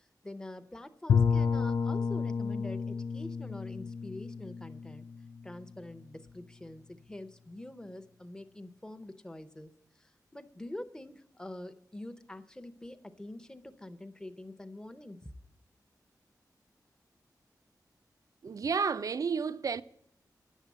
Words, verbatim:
Then uh, platforms can uh, also recommend educational or inspirational content, transparent descriptions. It helps viewers uh, make informed choices. But do you think uh, youth actually pay attention to content ratings and warnings? Yeah, many youth tend